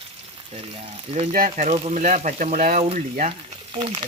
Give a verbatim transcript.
சரியா? இது வந்து கருவேப்பிலை, பச்சை மிளகா, உள்ளியா?